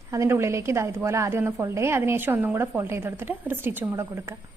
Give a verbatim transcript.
അതിൻ്റെ ഉള്ളിലേക്ക് ഇതാ ഇതുപോലെ ആദ്യം ഒന്ന് ഫോൾഡ് ചെയ്യുക, അതിനുശേഷം ഒന്നും കൂടെ ഫോൾഡ് ചെയ്തെടുത്തിട്ട് ഒരു സ്റ്റിച്ചും കൂടെ കൊടുക്കുക.